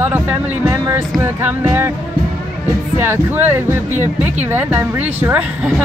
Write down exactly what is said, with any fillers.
A lot of family members will come there. It's uh, cool, it will be a big event, I'm really sure.